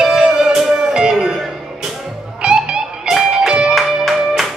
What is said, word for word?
(no speech)